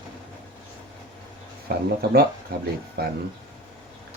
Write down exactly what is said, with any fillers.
ฝันเนาะครับเนาะครับเลขฝัน